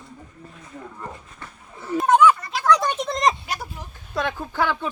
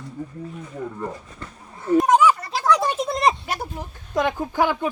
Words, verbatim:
তোরা খুব খারাপ